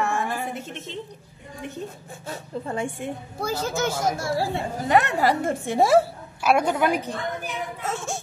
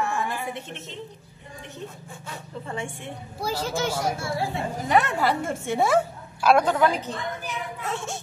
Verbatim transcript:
ধান আছে দেখি দেখি দেখি ও ফলাইছে পয়সা তো না ধান ধরছে না আরো ধরবা নাকি